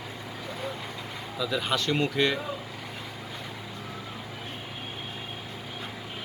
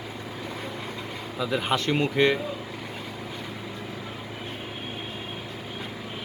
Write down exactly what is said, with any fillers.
তাদের হাসি মুখে